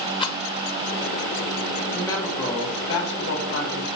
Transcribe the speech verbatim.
Numerical basketball practice.